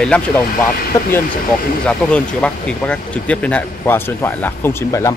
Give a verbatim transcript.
mười lăm triệu đồng và tất nhiên sẽ có những giá tốt hơn cho các bác khi các bác trực tiếp liên hệ qua số điện thoại là không chín bảy lăm